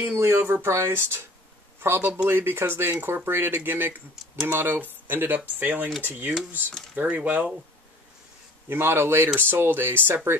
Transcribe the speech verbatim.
extremely overpriced, probably because they incorporated a gimmick Yamato ended up failing to use very well. Yamato later sold a separate